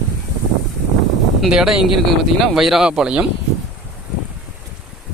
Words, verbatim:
இந்த இடம் எங்கே இருக்குது பார்த்தீங்கன்னா வைராபாளையம்.